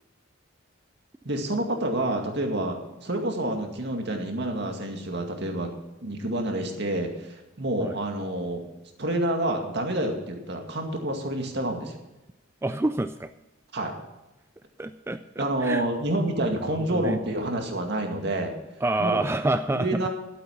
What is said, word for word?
で、その方が、例えば、それこそあの、昨日みたいに今永選手が、例えば、肉離れして、もう、はい。あの、トレーナーがダメだよって言ったら、監督はそれに従うんですよ。あ、そうなんですか。はい。あの、日本みたいに根性論っていう話はないので、もう、トレーナあー